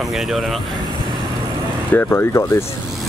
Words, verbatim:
I'm gonna do it or not. Yeah, bro, you got this.